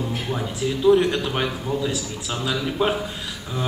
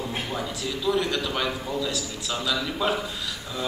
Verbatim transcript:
В плане территории это Валдайский национальный парк.